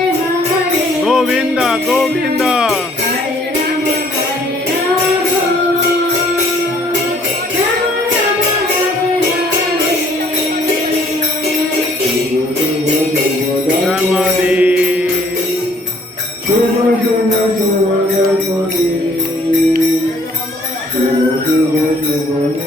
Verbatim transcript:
Govind Govind